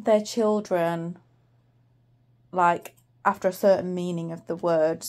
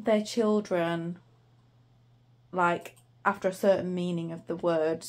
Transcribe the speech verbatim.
their children, like, after a certain meaning of the word.